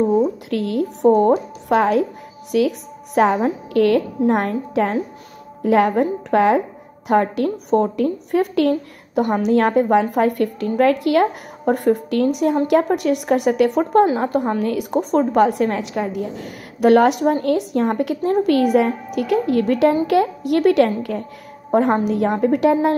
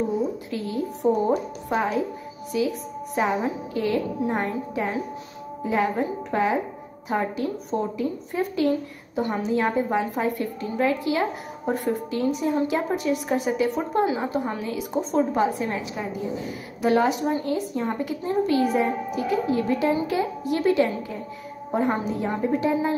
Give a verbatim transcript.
two, three, four, five, six, seven, eight, nine, ten, eleven, twelve, thirteen, fourteen, fifteen. तो हमने यहाँ पे one, five, fifteen right किया और फिफ्टीन से हम क्या परचेज कर सकते हैं, फुटबॉल ना, तो हमने इसको फुटबॉल से मैच कर दिया। द लास्ट वन इज, यहाँ पे कितने रुपीज़ हैं, ठीक है, ये भी टेन के, ये भी टेन के और हमने यहाँ पे भी टेन